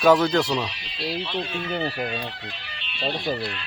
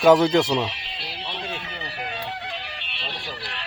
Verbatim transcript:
কাজ হইতেছে না।